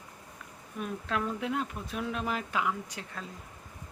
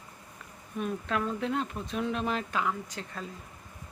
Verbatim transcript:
মুখটার মধ্যে না প্রচণ্ড মানে টানছে খালি।